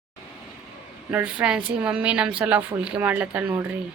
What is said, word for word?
ನೋಡಿ ಫ್ರೆಂಡ್ಸ್, ಈ ಮಮ್ಮಿ ನಮ್ಮ ಸಲ ಫುಲ್ಕೆ ಮಾಡ್ಲತ್ತಾಳ ನೋಡ್ರಿ.